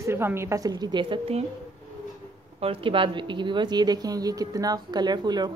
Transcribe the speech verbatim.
सिर्फ हम ये फैसिलिटी दे सकते हैं। और उसके बाद व्यूअर्स ये देखें, ये कितना कलरफुल और